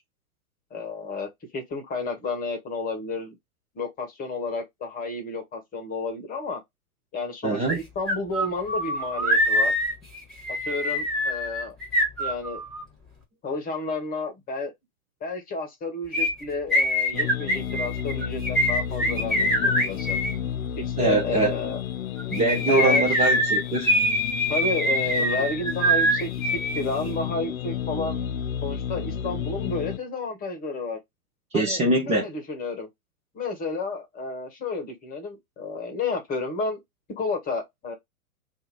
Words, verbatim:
Ee, tüketim kaynaklarına yakın olabilir. Lokasyon olarak daha iyi bir lokasyonda olabilir ama yani Hı sonuçta hı. İstanbul'da olmanın da bir maliyeti var. Atıyorum e, yani çalışanlarına bel- belki asgari ücretle e, yetmeyecektir. Asgari ücretten daha fazla vermek zorundasın. İşte Evet, evet. e, Vergi oranları daha eğer yüksektir. tabii e, vergin daha yüksek, işte kiran daha yüksek falan. Sonuçta İstanbul'un böyle dezavantajları var. Hani Kesinlikle. şöyle düşünüyorum. Mesela e, şöyle düşünelim. E, ne yapıyorum ben? Çikolata.